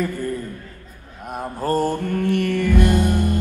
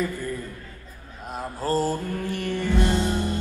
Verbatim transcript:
I'm holding you.